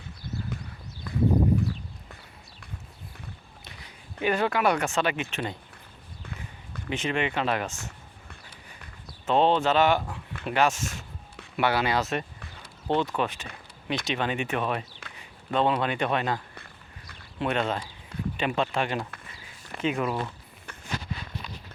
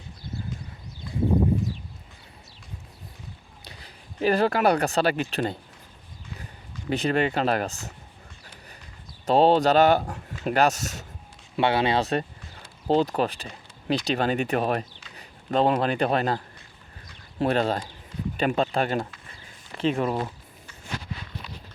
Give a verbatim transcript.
এদেশে কাঁঠাল গাছ ছাড়া কিচ্ছু নেই, বেশিরভাগই কাঁঠাল গাছ। তো যারা গাছ বাগানে আছে বহুত কষ্টে, মিষ্টি পানি দিতে হয়, লবণ পানিতে হয় না, মরে যায়, টেম্পার থাকে না, কী করবো।